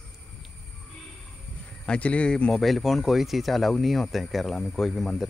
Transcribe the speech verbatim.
actually mobile phone कोई चीज़ allow नहीं होते हैं केरला में, कोई भी मंदिर